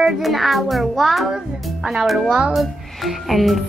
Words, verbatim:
on our walls, on our walls, and